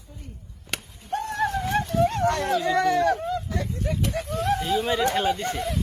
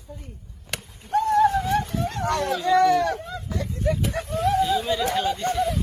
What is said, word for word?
খেলা দিছে।